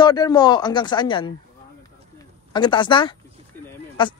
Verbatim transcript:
Order mo hanggang saan yan? Hanggang taas na? As